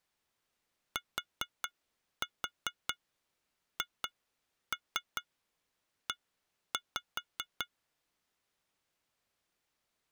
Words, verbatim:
(no speech)